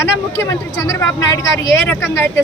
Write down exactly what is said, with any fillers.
మన ముఖ్యమంత్రి చంద్రబాబు నాయుడు గారు ఏ రకంగా అయితే